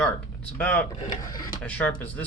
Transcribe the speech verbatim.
sharp. It's about as sharp as this